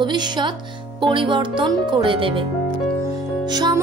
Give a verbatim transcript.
ভবিষ্যৎ পরিবর্তন করে দেবে।